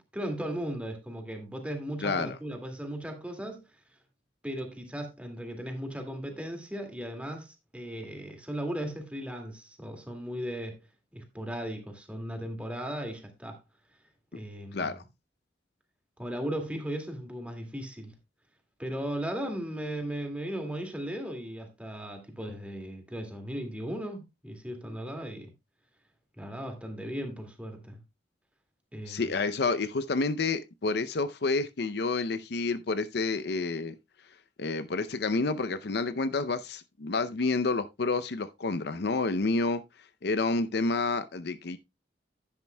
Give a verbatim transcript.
creo en todo el mundo, es como que vos tenés mucha Claro, apertura, puedes hacer muchas cosas, pero quizás entre que tenés mucha competencia y además eh, son laburos a veces freelance, o son muy de esporádicos, son una temporada y ya está. Eh, claro. Como laburo fijo y eso es un poco más difícil. Pero la verdad me, me, me vino como anillo al dedo y hasta tipo desde, creo eso, dos mil veintiuno y sigo estando acá y la verdad bastante bien por suerte. Eh, Sí, a eso, y justamente por eso fue que yo elegí ir por este, eh, eh, por este camino, porque al final de cuentas vas, vas viendo los pros y los contras, ¿no? El mío era un tema de que